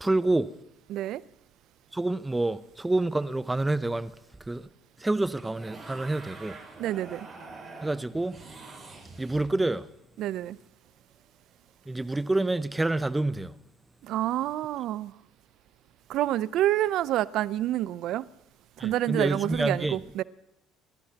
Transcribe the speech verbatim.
풀고 네. 소금 뭐 소금으로 간을 해도 되고 아니면 그 새우젓으로 간을 간을 해도 되고. 네네네. 해가지고 이제 물을 끓여요. 네네. 이제 물이 끓으면 이제 계란을 다 넣으면 돼요. 아. 그러면 이제 끓으면서 약간 익는 건가요? 전자레인지나 네, 이런 거 쓰는 게 아니고. 네.